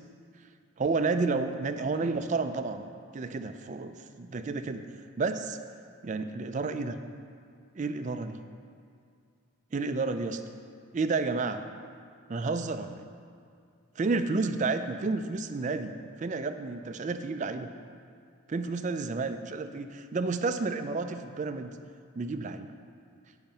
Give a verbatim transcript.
هو نادي لو نادي هو نادي محترم طبعا كده كده ده كده كده، بس يعني الاداره ايه ده؟ ايه الاداره دي؟ ايه الاداره دي يا اسطى؟ ايه ده يا جماعه؟ هنهزر؟ فين الفلوس بتاعتنا؟ فين الفلوس النادي؟ فين يا ابني؟ انت مش قادر تجيب لعيبه؟ فين فلوس نادي الزمالك؟ مش قادر تجيب، ده مستثمر اماراتي في بيراميدز بيجيب لعيبه.